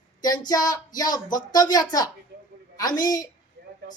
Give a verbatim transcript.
त्यांच्या या वक्तव्याचा आम्ही